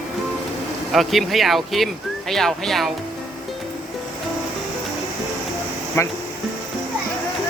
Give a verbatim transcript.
เออคิมเขย่าคิมเขย่าเขย่ามัน